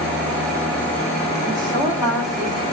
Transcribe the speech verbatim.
So happy.